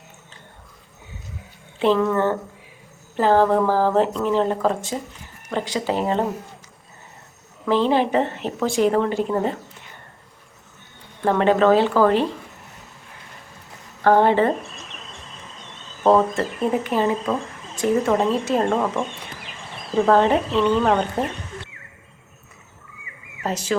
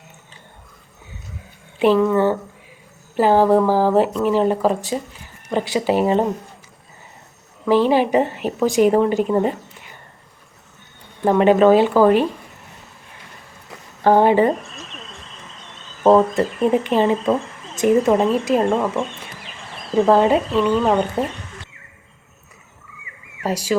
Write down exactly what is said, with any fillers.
തെങ്ങ്, പ്ലാവ്, മാവ് ഇങ്ങനെയുള്ള കുറച്ച് വൃക്ഷത്തൈകളും മെയിനായിട്ട് ഇപ്പോൾ ചെയ്തുകൊണ്ടിരിക്കുന്നത് നമ്മുടെ ബ്രോയൽ കോഴി, ആട്, പോത്ത് ഇതൊക്കെയാണിപ്പോൾ ചെയ്ത് തുടങ്ങിയിട്ടേ ഉള്ളൂ. അപ്പോൾ ഒരുപാട് ഇനിയും അവർക്ക് പശു